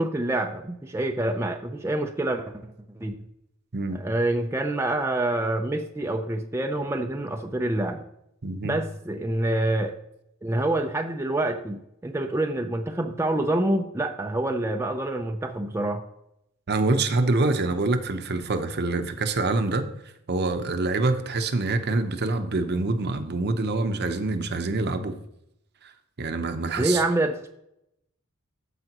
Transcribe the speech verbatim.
صورة اللعبة، مفيش أي كلام، مفيش أي مشكلة في دي. مم. آه، إن كان بقى ميسي أو كريستيانو هما الاتنين من أساطير اللعبة. مم. بس إن إن هو لحد دلوقتي أنت بتقول إن المنتخب بتاعه اللي ظلمه، لا هو اللي بقى ظالم المنتخب بصراحة. انا ما قلتش لحد دلوقتي، انا بقول لك في ال- في الف... في ال... في كاس العالم ده، هو اللعيبه تحس ان هي كانت بتلعب ب- بمود مع بمود اللي هو مش عايزين مش عايزين يلعبوا، يعني ما ما ليه يا تحس. عم ده